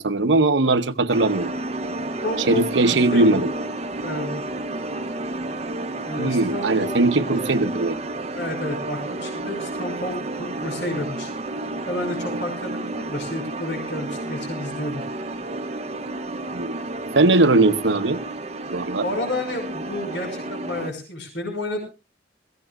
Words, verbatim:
sanırım ama onları çok hatırlamıyorum. Şerif'le şeyi duymadım. Evet. Hmm, aynen. Seninki Crusader'dı o. Evet evet. Baktım şimdi Stronghold Crusader'mış. Ve ben de çok bakmadım. Başta YouTube'da denk gelmişti. Geçen izliyordum. Sen neler oynuyorsun abi? Bu arada hani bu gerçekten bayağı eskiymiş. Benim oynadığım